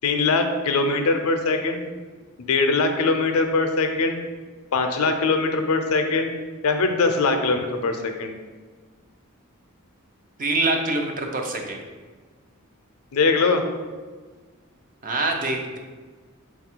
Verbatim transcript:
तीन लाख किलोमीटर पर सेकेंड, डेढ़ लाख किलोमीटर पर सेकेंड, पांच लाख किलोमीटर पर सेकेंड या फिर दस लाख किलोमीटर पर सेकेंड? तीन लाख किलोमीटर पर सेकेंड। देख लो। हाँ देख